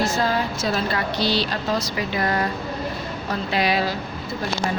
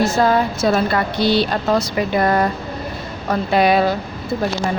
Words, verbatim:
Bisa jalan kaki atau sepeda ontel, itu bagaimana?